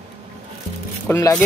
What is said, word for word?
Kulang lagi.